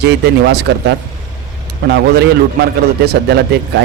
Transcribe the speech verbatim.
जे इथे निवास करतात. पण अगोदर हे लूटमार करत होते. सध्याला ते काय